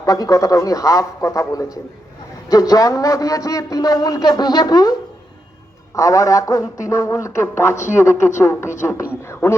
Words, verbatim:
বাকি কথাটা উনি হাফ কথা বলেছেন যে জন্ম দিয়েছে তৃণমূলকে বিজেপি, আবার এখন তৃণমূলকে বাঁচিয়ে রেখেছে বিজেপি। উনি